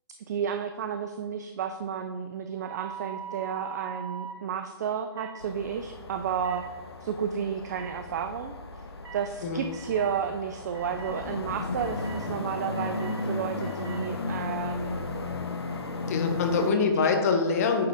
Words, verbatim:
Die Amerikaner wissen nicht, was man mit jemand anfängt, der ein Master hat, so wie ich, aber so gut wie keine Erfahrung. Das gibt's Mhm. hier nicht so. Also, ein Master, das ist normalerweise für Leute, die, ähm Die dann an der Uni weiter lehren